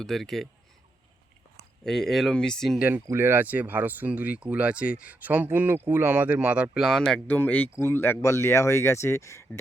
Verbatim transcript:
ওদেরকে এই এলো মিস ইন্ডিয়ান কুলের আছে, ভারত সুন্দরী কুল আছে, সম্পূর্ণ কুল আমাদের মাদার প্লান একদম। এই কুল একবার লেয়া হয়ে গেছে।